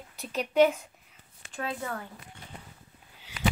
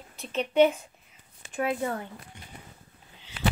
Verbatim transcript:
to get this try going.